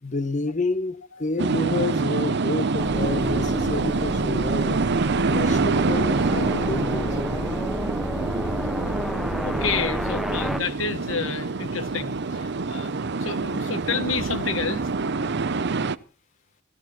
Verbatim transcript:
Believing caregivers were good or necessary for survival questioned the importance of family. Okay, so uh, that is uh, interesting. Uh, so, so tell me something else.